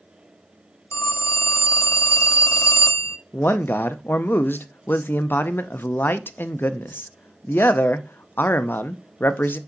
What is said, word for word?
One god, Ormuzd, was the embodiment of light and goodness. The other, Ahriman, represent